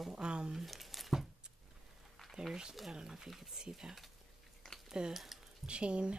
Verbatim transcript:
um, there's, I don't know if you can see that, the chain